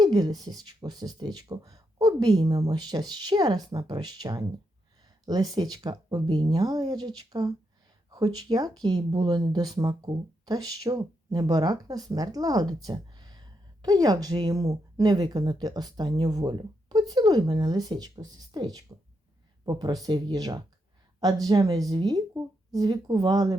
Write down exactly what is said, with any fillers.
Іди, лисичко, сестричко, обіймемося ще раз на прощання. Лисичка обійняла їжачка, хоч як їй було не до смаку. Та що, неборак на смерть лагодиться, то як же йому не виконати останню волю? Поцілуй мене, лисичко, сестричко, попросив їжак, адже ми з віку звікували